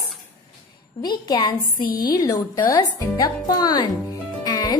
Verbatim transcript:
We can see lotus in the pond and